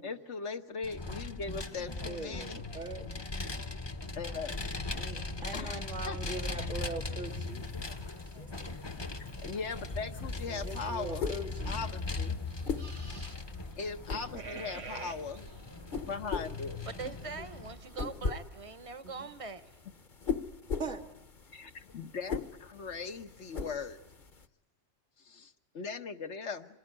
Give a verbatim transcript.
It's too late for that. We gave up that shit. Uh, ain't nothing wrong with giving up a little coochie. Yeah, but that coochie had power. Obviously. It obviously had power behind it. But they say once you go black, you ain't never going back. That's crazy work. That nigga there.